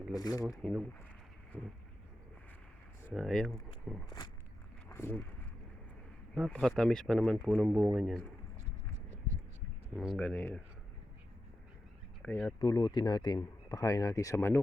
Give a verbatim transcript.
Laglag oh, hinog. Sayang. Hinog. Napakatamis pa naman po ng bunga niyan. Mga ganyan. Kaya tulutin natin, pakain natin sa manok.